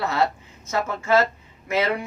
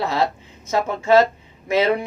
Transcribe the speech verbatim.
lahat sapagkat meron